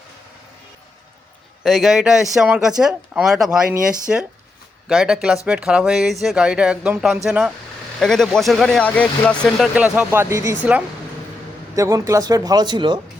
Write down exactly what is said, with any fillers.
এই গাড়িটা এসছে আমার কাছে, আমার একটা ভাই নিয়ে এসছে। গাড়িটা ক্লাস প্লেট খারাপ হয়ে গেছে, গাড়িটা একদম টানছে না। এখানে বছরখানি আগে ক্লাস সেন্টার ক্লাস সব বাদ দিয়ে দিয়েছিলাম, দেখুন ক্লাস প্লেট ভালো ছিল।